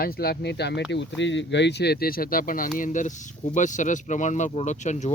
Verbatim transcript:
પાંચ લાખની ટામેટી ઉતરી ગઈ છે, તે છતાં પણ આની અંદર ખૂબ જ સરસ પ્રમાણમાં પ્રોડક્શન જોવા